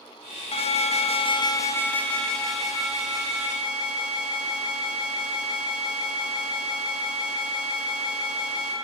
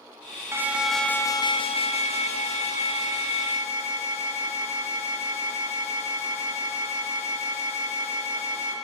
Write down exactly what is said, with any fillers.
(no speech)